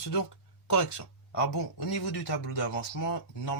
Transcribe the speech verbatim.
Donc, correction. Alors bon, au niveau du tableau d'avancement, normalement,